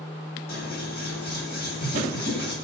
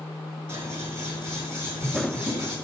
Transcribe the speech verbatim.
(no speech)